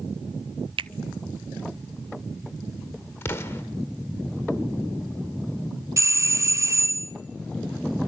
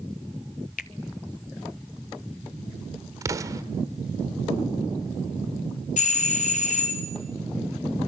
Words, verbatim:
(no speech)